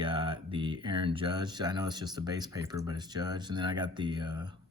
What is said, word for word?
uh, the Aaron Judge. I know it's just a base paper, but it's Judge. And then I got the uh,